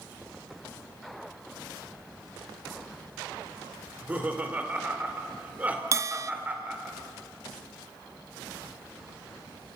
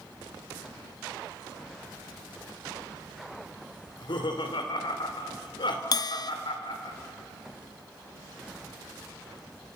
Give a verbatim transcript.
(no speech)